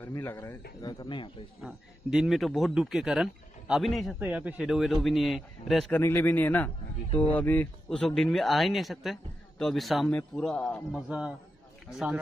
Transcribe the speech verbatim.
गर्मी लग रहा है, ज़्यादातर नहीं आता इसमें। हाँ, दिन में तो बहुत धूप के कारण आ भी नहीं सकते, यहाँ पे शेडो वेडो भी नहीं है, रेस्ट करने के लिए भी नहीं है ना, तो अभी उस वक्त दिन में आ ही नहीं सकते। तो अभी शाम में पूरा मज़ा शांत